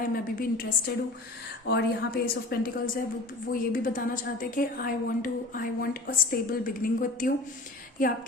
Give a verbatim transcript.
मैं अभी भी इंटरेस्टेड हूँ। और यहाँ पे एस ऑफ पेंटिकल्स है, वो वो ये भी बताना चाहते हैं कि I want to I want a stable beginning with you. ये आपकी